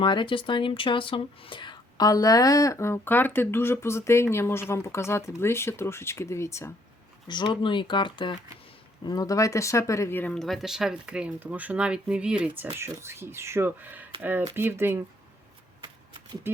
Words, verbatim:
марять останнім часом. Але карти дуже позитивні, я можу вам показати ближче трошечки, дивіться. Жодної карти, ну давайте ще перевіримо, давайте ще відкриємо, тому що навіть не віриться, що, що е, південь